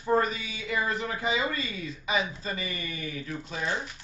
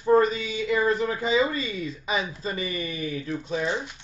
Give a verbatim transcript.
For the Arizona Coyotes, Anthony Duclair.